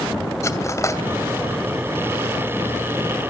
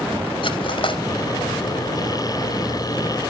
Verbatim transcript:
(no speech)